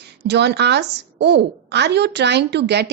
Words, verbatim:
John asks, "Oh, are you trying to get